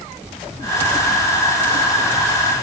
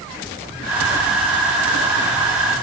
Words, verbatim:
(no speech)